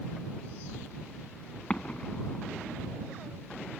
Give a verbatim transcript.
(no speech)